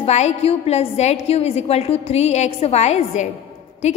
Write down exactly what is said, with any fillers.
Y cube plus Z cube is equal to three x Y Z. ठीक